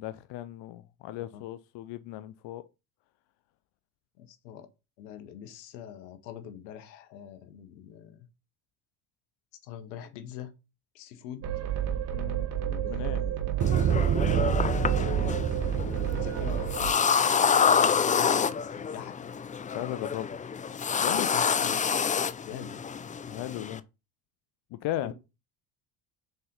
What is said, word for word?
دخن وعليها اه. صوص وجبنة من فوق. يا اسطى انا لسه طالب امبارح آه، من لسه طالب امبارح بيتزا سي فود. منين؟ مش عايز اجربه. جامد يا اسطى، جامد. حلو ده. بكام؟